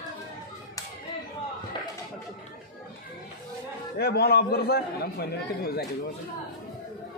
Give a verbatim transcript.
A ball of कर दे हम final के हो जाएगा।